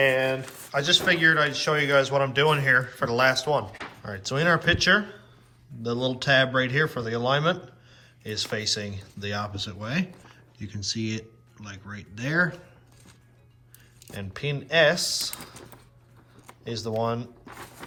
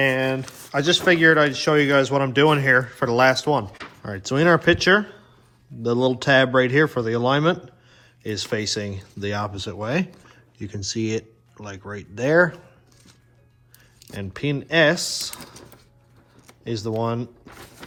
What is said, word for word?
And I just figured I'd show you guys what I'm doing here for the last one. All right, so in our picture, the little tab right here for the alignment is facing the opposite way. You can see it like right there. And pin S is the one